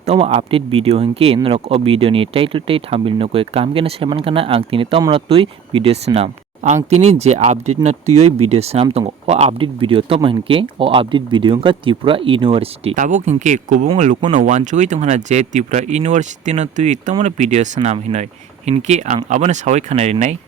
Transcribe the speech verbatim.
toma update video hingke norok o video ni title tei thumbnail nokoi kam gena semankhana ang tini tomno tui video swnam ang tini je update no tuioi video swnam tongo o update video toma hingke o update video hingka Tripura University tabuk hingke kubung lukuno wanjogoi tongkhana je Tripura University no tui tomno video swnam hinoi hingke ang aboni sawai khana rinai